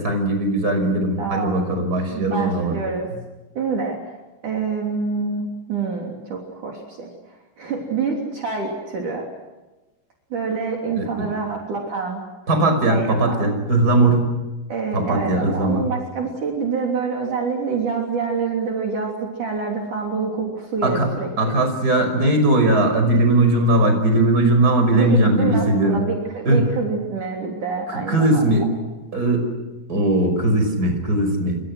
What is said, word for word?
Sen gibi güzel giderim. Hadi Tamam. bakalım başlayalım o zaman. Başlıyoruz. Şimdi, emm, hımm, çok hoş bir şey. Bir çay türü, böyle insanı rahatlatan, Papatya, kafayı papatya, dağıtan. ıhlamur, Eee, papatya, evet, ıhlamur. onun başka bir şey, bir de böyle özellikle yaz yerlerinde, böyle yazlık yerlerde falan bunun kokusu gelir Aka, sürekli. akasya neydi o ya? Dilimin ucunda bak. Dilimin ucunda ama Bir bilemeyeceğim gibi ismi aslında, hissediyorum. bir kı Ih, bir kız ismi bir de k- aynı kız ismi. zamanda. Iı, o kız ismi, kız ismi.